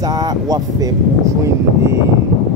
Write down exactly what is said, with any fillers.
ça ou a fait pour joindre